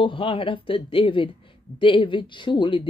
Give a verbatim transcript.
heart after David. David truly